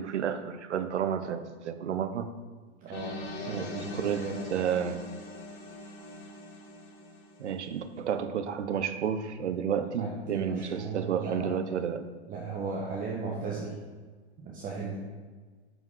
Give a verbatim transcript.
وفي الآخر يبقى طالما زي زي كل مرة آه، مذكرة آه، ماشي بتاعته كويس، حد مشهور دلوقتي بيعمل مسلسلات وأفلام دلوقتي ولا لأ؟ لا هو حاليا معتزل، ما تسهل.